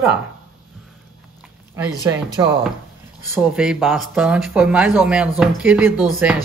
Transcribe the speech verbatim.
Aí, gente, ó, sovei bastante, foi mais ou menos um quilo e duzentos